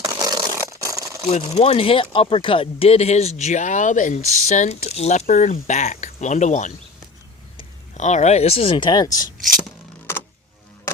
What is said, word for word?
with one hit, Uppercut did his job and sent Leopard back, one to one. Alright, this is intense.